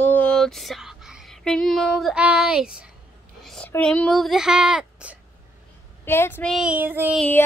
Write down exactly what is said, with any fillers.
Remove the eyes, remove the hat. It's me easy.